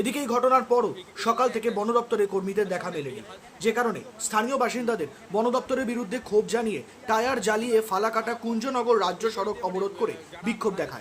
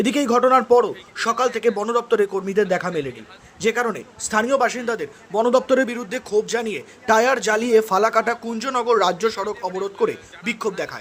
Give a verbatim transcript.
এদিকে এই ঘটনার পরও সকাল থেকে বন দপ্তরের কর্মীদের দেখা মেলেনি, যে কারণে স্থানীয় বাসিন্দাদের বন দপ্তরের বিরুদ্ধে ক্ষোভ জানিয়ে টায়ার জ্বালিয়ে ফালাকাটা কুঞ্জনগর রাজ্য সড়ক অবরোধ করে বিক্ষোভ দেখায়।